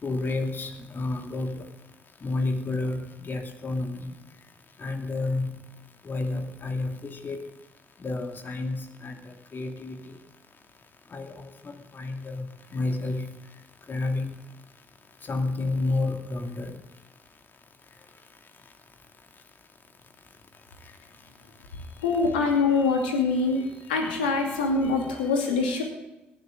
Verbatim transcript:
who raves uh, about molecular gastronomy. And uh, while I appreciate the science and the creativity, I often find uh, myself craving something more grounded. Oh, I know what you mean. I tried some of those dishes